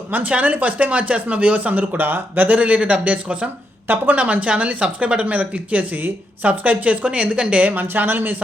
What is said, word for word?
మన ఛానల్ని first time watch చేస్తున్న వ్యూవర్స్ అందరూ కూడా వెదర్ రిలేటెడ్ అప్డేట్స్ కోసం తప్పకుండా మన ఛానల్ని సబ్స్క్రైబ్ బటన్ మీద క్లిక్ చేసి సబ్స్క్రైబ్ చేసుకొని, ఎందుకంటే మన ఛానల్ మీ